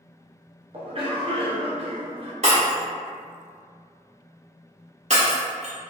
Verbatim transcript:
(no speech)